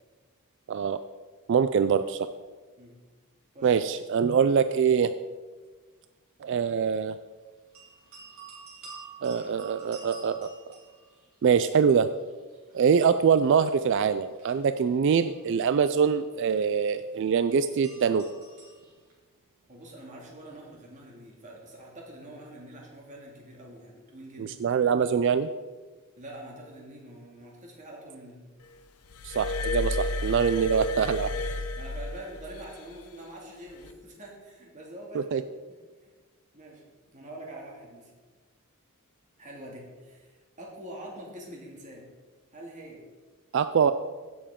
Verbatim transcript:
اه ممكن برضه صح. مم. قول لي. ماشي هنقول لك ايه. آه آه آه آه آه آه. آه. ماشي حلو ده. ايه اطول نهر في العالم؟ عندك النيل، الامازون، آه اليانجستي، التانوب. هو بص انا ما اعرفش ولا نهر غير نهر النيل، بس اعتقد ان هو نهر النيل عشان هو فعلا كبير قوي يعني طويل جدا. مش نهر الامازون يعني؟ لا انا اعتقد النيل، ما ما اعتقدش في حاجه اطول منه. صح، اجابه صح، نهر النيل هو اعلى واحد. انا ب- ب- بضربها عشان هم في ما ما اعرفش غيره. بس هو فعلا كبير. ماشي. انا هقول لك على واحد مثلا. حلوه دي. اقوى عظمه في جسم الانسان، هل هي اقوى